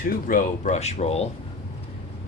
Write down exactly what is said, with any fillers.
two row brush roll.